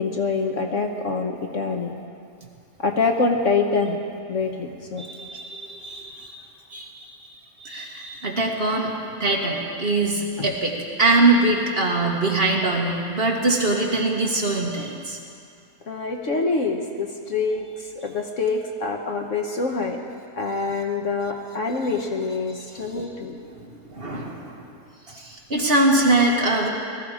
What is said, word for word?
enjoying Attack on Italy. Attack on Titan lately. So, Attack on Titan is epic. I'm a bit uh, behind on it, but the storytelling is so intense. Uh, it really is. The stakes, the stakes are always so high, and the animation is stunning too. It sounds like a